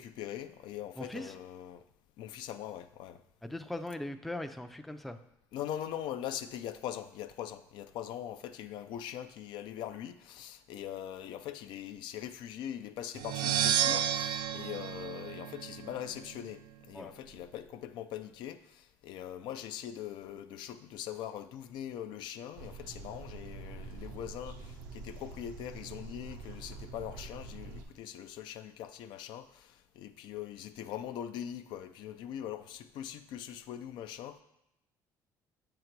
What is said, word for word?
récupéré. Et en Mon fait, fils? euh, mon fils à moi, ouais, ouais. À deux trois ans, il a eu peur, il s'est enfui comme ça. Non, non, non, non, là c'était il y a trois ans. Il y a trois ans. Il y a trois ans, en fait, il y a eu un gros chien qui est allé vers lui. Et, euh, et en fait, il est, il s'est réfugié, il est passé par-dessus une clôture. Et, euh, et en fait, il s'est mal réceptionné. Et Ouais. en fait, il a pas- complètement paniqué. Et euh, moi, j'ai essayé de, de, cho- de savoir d'où venait euh, le chien. Et en fait, c'est marrant, j'ai les voisins qui étaient propriétaires, ils ont nié que c'était pas leur chien. Je dis, écoutez, c'est le seul chien du quartier, machin. Et puis, euh, ils étaient vraiment dans le déni, quoi. Et puis, ils ont dit, oui, alors c'est possible que ce soit nous, machin.